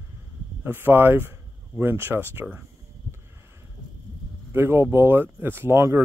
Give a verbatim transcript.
and five Winchester. Big old bullet. It's longer